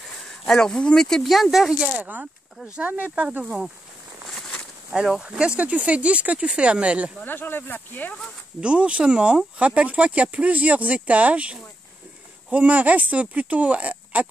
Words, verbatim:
Alors, vous vous mettez bien derrière, hein, jamais par devant. Alors, qu'est-ce que tu fais? Dis ce que tu fais, Amel. Bon, là, j'enlève la pierre. Doucement. Rappelle-toi qu'il y a plusieurs étages. Ouais. Romain, reste plutôt...